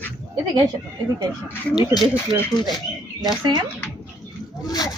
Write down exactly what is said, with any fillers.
এদিকে এসো, এদিকে এসো, দেখো দেখো কিভাবে ফুল দেয়। দেখছেন